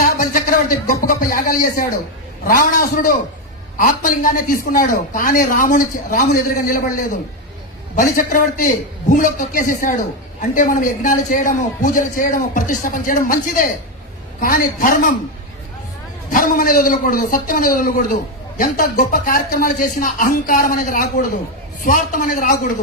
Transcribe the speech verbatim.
బలిచక్రవర్తి గొప్ప గొప్ప యాగాలు చేశాడు. రావణాసురుడు ఆత్మలింగాన్ని తీసుకున్నాడు, కానీ రాముని రాముని ఎదురుగా నిలబడలేదు. బలిచక్రవర్తి భూమిలో తొక్కేసేసాడు. అంటే మనం యజ్ఞాలు చేయడము, పూజలు చేయడము, ప్రతిష్టాపన చేయడం మంచిదే, కానీ ధర్మం ధర్మం అనేది వదలకూడదు, సత్యం అనేది వదలకూడదు. ఎంత గొప్ప కార్యక్రమాలు చేసినా అహంకారం అనేది రాకూడదు, స్వార్థం అనేది రాకూడదు.